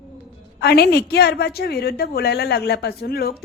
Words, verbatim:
आणि निक्की अरबाजच्या विरुद्ध बोलायला लागल्यापासून लोक